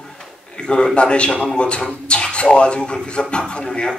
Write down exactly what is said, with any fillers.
그 나레이션 한 것처럼 착 써가지고 그렇게 해서 박헌영이가